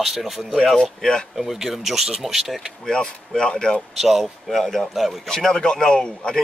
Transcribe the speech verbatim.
fast enough and we have, go. Yeah. And we've given them just as much stick. We have, without a doubt. So, without a doubt. There we go. She never got no, I didn't